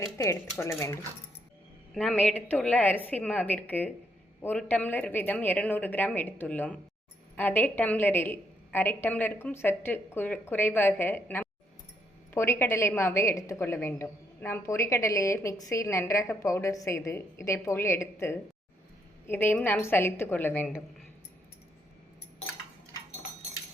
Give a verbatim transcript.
வைத்து எடுத்துக்கொள்ள வேண்டும். நாம் எடுத்துள்ள அரிசி மாவிற்கு ஒரு டம்ளர் வீதம் இருநூறு கிராம் எடுத்துள்ளோம். அதே டம்ளரில் அரை டம்ளருக்கும் சற்று குறைவாக நாம் பொரிகடலை மாவை எடுத்துக்கொள்ள வேண்டும். நாம் பொரிகடலையை மிக்சியில் நன்றாக பவுடர் செய்து இதை போல் எடுத்து இதையும் நாம் சலித்து கொள்ள வேண்டும்.